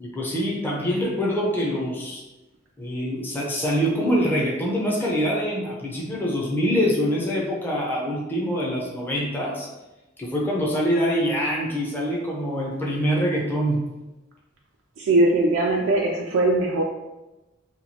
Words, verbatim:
Y pues sí, también recuerdo que los eh, sa- salió como el reggaetón de más calidad en, a principios de los dos mil o en esa época último de los noventas, que fue cuando sale Daddy Yankee, sale como el primer reggaetón. Sí, definitivamente ese fue el mejor.